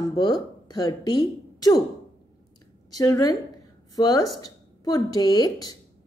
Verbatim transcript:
number thirty-two. Children, first put date